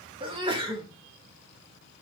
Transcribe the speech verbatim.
(no speech)